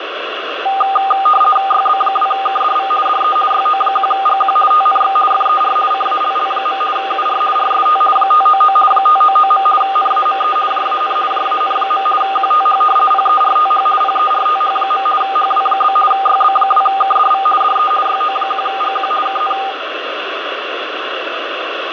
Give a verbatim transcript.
(no speech)